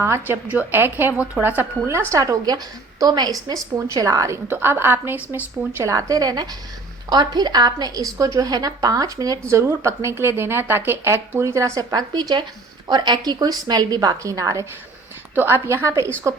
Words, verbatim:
आज जब जो एग है वो थोड़ा सा फूलना स्टार्ट हो गया तो मैं इसमें स्पून चला रही हूँ। तो अब आपने इसमें स्पून चलाते रहना है और फिर आपने इसको जो है ना पाँच मिनट ज़रूर पकने के लिए देना है ताकि एग पूरी तरह से पक भी जाए और एग की कोई स्मेल भी बाकी ना रहे। तो अब यहाँ पे इसको